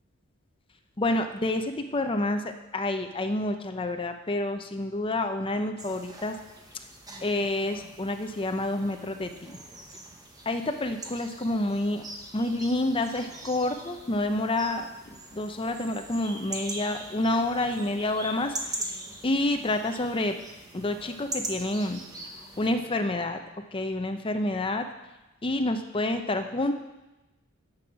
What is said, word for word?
Bueno, de ese tipo de romance hay, hay muchas, la verdad, pero sin duda una de mis favoritas es una que se llama Dos metros de ti. A esta película es como muy, muy linda, es corto, no demora dos horas, demora como media, una hora y media hora más. Y trata sobre dos chicos que tienen una enfermedad, ¿ok? Una enfermedad y nos pueden estar juntos